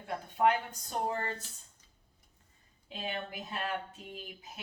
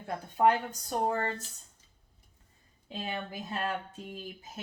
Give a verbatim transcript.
We've got the Five of Swords, and we have the